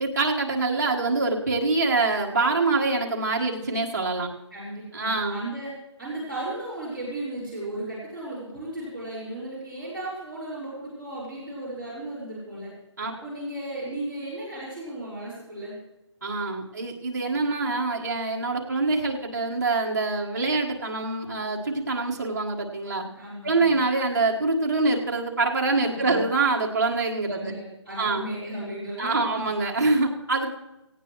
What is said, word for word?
பிற்காலகட்டங்கள்ல அது வந்து ஒரு பெரிய பாரமாவே எனக்கு மாறிடுச்சுன்னே சொல்லலாம். கண்டிப்பா. ஆ. அந்த அந்த தருணம் உங்களுக்கு எப்படி இருந்துச்சு? ஒரு கட்டத்துல உங்களுக்கு புரிஞ்சிருக்கும்ல, இவங்களுக்கு ஏன்டா ஃபோன நம்ம குடுத்தோம் அப்படின்ற ஒரு தருணம் இருந்திருக்கும்ல. ஆ. அப்போ நீங்க நீங்க என்ன நெனச்சீங்க உங்க மனசுக்குள்ள? ஆ இ இது என்னன்னா, எ என்னோட குழந்தைகள் கிட்ட இருந்த அந்த விளையாட்டுத்தனம், அ சுட்டித்தனம்னு சொல்லுவாங்க பார்த்தீங்களா? ஆமா. குழந்தைங்கனாவே அந்த துரு துருன்னு இருக்கிறது, பரபரன்னு இருக்கிறது தான் அது குழந்தைங்கிறது. குழந்தைகள். ஆ, அடக்குமே அப்படின்ற ஆ மாரி. ஆமாங்க. அது